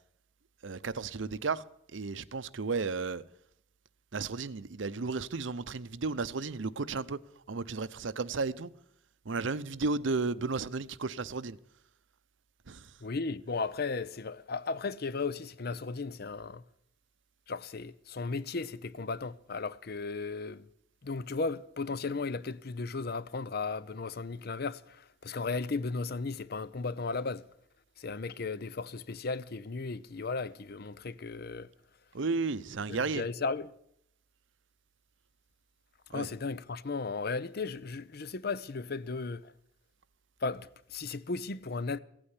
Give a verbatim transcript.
euh, quatorze kilos d'écart. Et je pense que, ouais, euh, Nassourdine, il, il a dû l'ouvrir. Surtout qu'ils ont montré une vidéo où Nassourdine, il le coach un peu. En mode, tu devrais faire ça comme ça et tout. On n'a jamais vu de vidéo de Benoît Saint-Denis qui coach Nassourdine. Oui, bon, après, c'est vrai. Après, ce qui est vrai aussi, c'est que Nassourdine, c'est un. Genre, c'est son métier, c'était combattant. Alors que. Donc, tu vois, potentiellement, il a peut-être plus de choses à apprendre à Benoît Saint-Denis que l'inverse. Parce qu'en réalité, Benoît Saint-Denis, c'est pas un combattant à la base. C'est un mec euh, des forces spéciales qui est venu et qui, voilà, qui veut montrer que. Oui, oui, c'est un euh, qu'il est guerrier. sérieux. Ouais, Ouais. c'est dingue, franchement. En réalité, je, je, je sais pas si le fait de. Enfin, si c'est possible pour un athlète